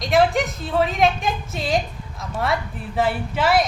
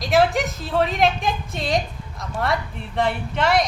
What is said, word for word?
এটা হচ্ছে শিহরির একটা চেন। আমার ডিজাইনটা